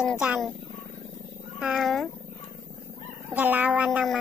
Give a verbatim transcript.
Injan ang galawan ng